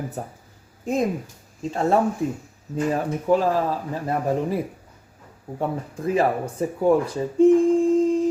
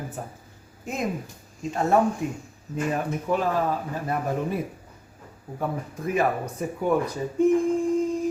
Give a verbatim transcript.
באמצע. אם התעלמתי מכל ה... מהבלונית, הוא גם מטריע, הוא עושה קול של...